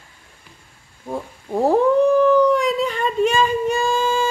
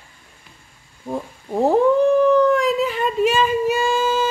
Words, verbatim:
Oh, ini hadiahnya.